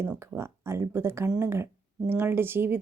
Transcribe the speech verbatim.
നോക്കുക. അത്ഭുത കണ്ണുകൾ നിങ്ങളുടെ ജീവിതം